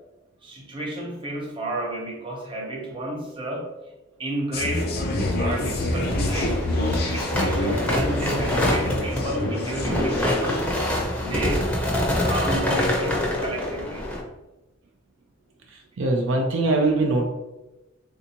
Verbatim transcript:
Situation feels far away because habit once uh, ingrained uh, difficulty fade. And when habit people behave differently, they transform collectively. Yes, one thing I will be not